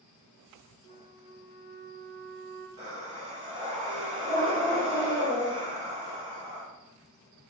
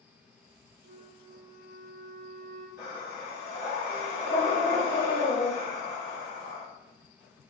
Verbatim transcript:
(no speech)